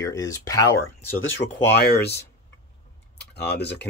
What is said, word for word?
here is power. So this requires, uh, there's a connection